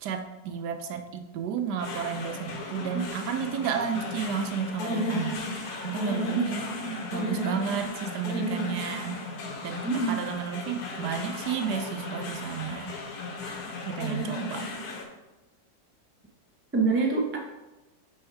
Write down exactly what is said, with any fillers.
chat di website itu, melaporkan dosen itu, dan akan ditindaklanjuti langsung sama itu. Bagus banget sistem pendidikannya, dan kata teman Luffy banyak sih beasiswa di sana. Kita pengen coba. Sebenarnya tuh